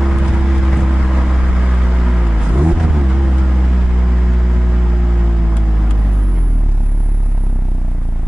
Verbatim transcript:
(no speech)